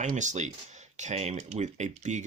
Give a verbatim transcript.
famously came with a big